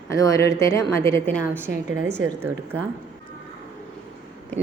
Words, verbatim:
അത് ഓരോരുത്തരെ മധുരത്തിന് ആവശ്യമായിട്ട് അത് ചേർത്ത് കൊടുക്കുക.